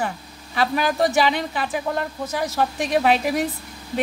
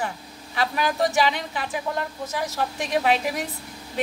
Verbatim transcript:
আপনারা তো জানেন কাঁচা কলার খোসায় সব থেকে ভাইটামিনস